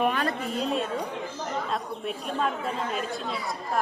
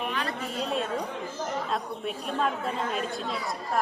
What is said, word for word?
వాన తీయలేదు. నాకు మెట్ల మార్గాన నడిచి నడిచి